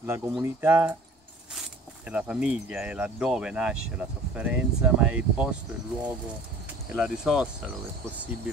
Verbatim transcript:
La comunità è la famiglia, è laddove nasce la sofferenza, ma è il posto, il luogo, è la risorsa dove è possibile